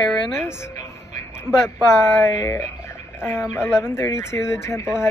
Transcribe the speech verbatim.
Uranus, but by um, eleven thirty-two the temple had